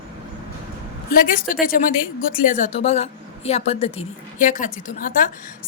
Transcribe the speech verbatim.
लगेच तो त्याच्यामध्ये गुंतल्या जातो बघा, या पद्धतीने ह्या खाचीतून. आता